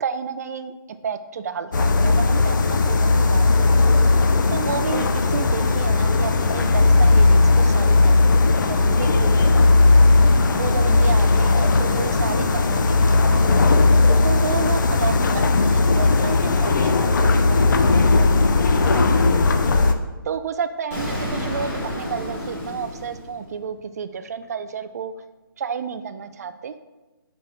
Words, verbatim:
कहीं न कहीं इफ़ेक्ट डालता है, मतलब कहते हैं ना, तो मूवी इसने देखी है ना कि अपनी वेस्टर्न लेडीज़ को साड़ी पहननी है, वो जब इंडिया आती है तो वो साड़ी पहनती है, तो वो लोग अडॉप्ट करते हैं, तो इस तरह की मूवी आती है। तो हो सकता है कि कुछ लोग अपने कल्चर से इतना ऑब्सेस्ड हों कि वो किसी डिफरेंट कल्चर को ट्राई नहीं करना चाहते।